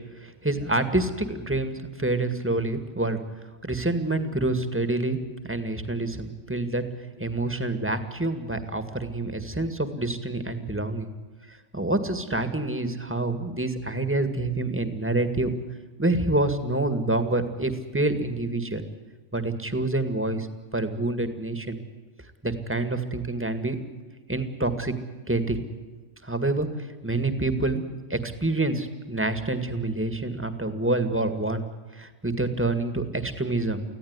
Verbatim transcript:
His artistic dreams faded slowly while resentment grew steadily, and nationalism filled that emotional vacuum by offering him a sense of destiny and belonging. Uh, What's striking is how these ideas gave him a narrative where he was no longer a failed individual but a chosen voice for a wounded nation. That kind of thinking can be intoxicating. However, many people experienced national humiliation after World War One without turning to extremism.